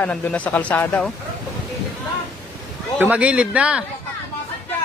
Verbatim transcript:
Nandun na sa kalsada, oh. Tumagilid na.